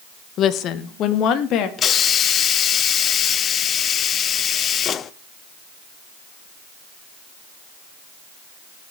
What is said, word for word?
Listen, when one bear...